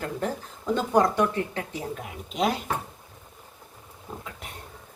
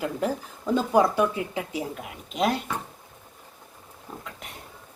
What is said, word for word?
ഇട്ടിട്ടുണ്ട്. ഒന്ന് പുറത്തോട്ട് ഇട്ടിട്ട് ഞാൻ കാണിക്കാം. നോക്കട്ടെ.